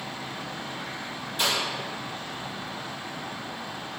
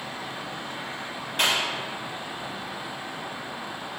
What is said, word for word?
(no speech)